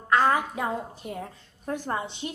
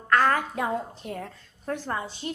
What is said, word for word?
I don't care. First of all, she